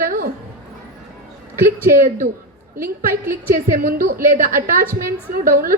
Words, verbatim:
Click చేయొద్దు. Link పై click చేసే ముందు లేదా అటాచ్మెంట్స్ ను డౌన్లోడ్